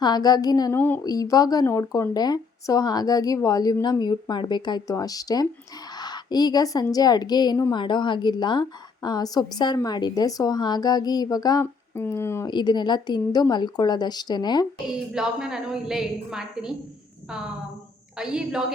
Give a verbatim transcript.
ಹಾಗಾಗಿ ನಾನು ಇವಾಗ ನೋಡಿಕೊಂಡೆ. ಸೊ ಹಾಗಾಗಿ ವಾಲ್ಯೂಮ್ನ ಮ್ಯೂಟ್ ಮಾಡಬೇಕಾಯ್ತು ಅಷ್ಟೇ. ಈಗ ಸಂಜೆ ಅಡುಗೆ ಏನು ಮಾಡೋ ಹಾಗಿಲ್ಲ, ಸೊಪ್ಪು ಸಾರು ಮಾಡಿದ್ದೆ. ಸೊ ಹಾಗಾಗಿ ಇವಾಗ ಇದನ್ನೆಲ್ಲ ತಿಂದು ಮಲ್ಕೊಳ್ಳೋದಷ್ಟೇ. ಈ ಬ್ಲಾಗ್ನ ನಾನು ಇಲ್ಲೇ ಎಂಡ್ ಮಾಡ್ತೀನಿ. ಈ ಬ್ಲಾಗ್